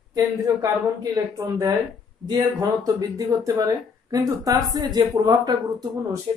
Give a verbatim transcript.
কেন্দ্রীয় কার্বনকে ইলেকট্রন দেয়, দিয়ে ঘনত্ব বৃদ্ধি করতে পারে, কিন্তু তার চেয়ে যে প্রভাবটা গুরুত্বপূর্ণ